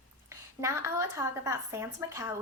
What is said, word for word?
Now I will talk about Sands Macao,